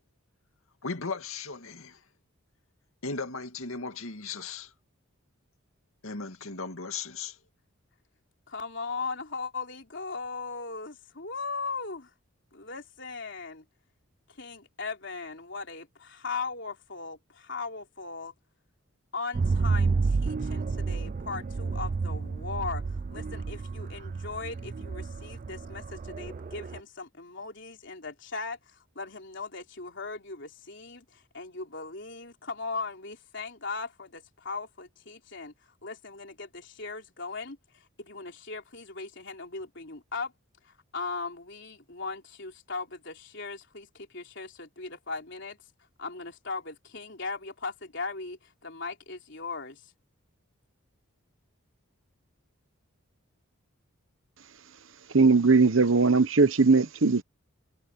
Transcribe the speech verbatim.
We bless your name. In the mighty name of Jesus. Amen. Kingdom blessings. Come on, Holy Ghost. Woo! Listen, King Eben, what a powerful, powerful, on-time teaching today, part two of the war. Listen, if you enjoyed, if you received this message today, give him some emojis in the chat. Let him know that you heard, you received, and you believed. Come on, we thank God for this powerful teaching. Listen, we're going to get the shares going. If you want to share, please raise your hand and we'll bring you up. Um, we want to start with the shares. Please keep your shares to three to five minutes. I'm going to start with King Gary. Apostle Gary, the mic is yours. Kingdom greetings, everyone. I'm sure she meant to